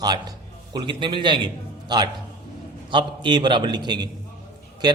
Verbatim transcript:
आठ, कुल कितने मिल जाएंगे? आठ। अब ए बराबर लिखेंगे,